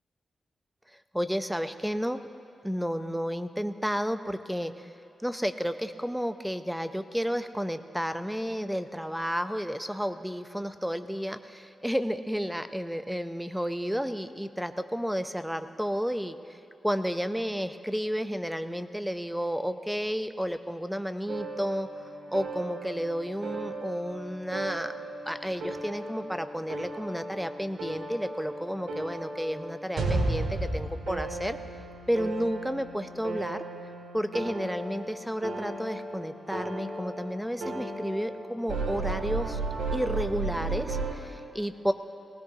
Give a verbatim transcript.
Oye, ¿sabes qué? No, no, no he intentado porque, no sé, creo que es como que ya yo quiero desconectarme del trabajo y de esos audífonos todo el día en, en la, en, en mis oídos y, y trato como de cerrar todo y cuando ella me escribe generalmente le digo ok o le pongo una manito o como que le doy un, una... a- a ellos tienen como para ponerle como una tarea pendiente y le coloco como que, bueno, ok, es una tarea pendiente que tengo por hacer, pero nunca me he puesto a hablar porque generalmente a esa hora trato de desconectarme y como también a veces me escribe como horarios irregulares y